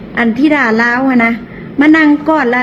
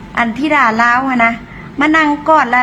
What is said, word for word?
อันพี่ดาลาวนะมานั่งก่อนละ